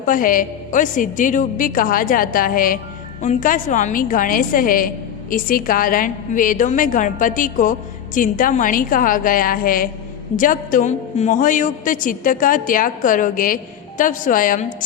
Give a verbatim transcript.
है और सिद्धि रूप भी कहा जाता है। उनका स्वामी गणेश है। इसी कारण वेदों में गणपति को चिंतामणि कहा गया है। जब तुम मोहयुक्त चित्त का त्याग करोगे तब स्वयं